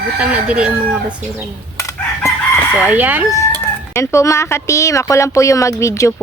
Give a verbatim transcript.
Butang na diri ang mga basura niya. So, ayan. Ayan po mga ka-team. Ako lang po yung mag-video po.